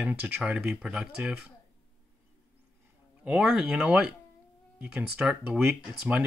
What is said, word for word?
to try to be productive. Or, you know what? You can start the week. It's Monday.